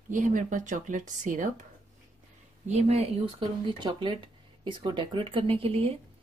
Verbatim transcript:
ये है मेरे पास चॉकलेट सिरप, ये मैं यूज करूंगी चॉकलेट इसको डेकोरेट करने के लिए।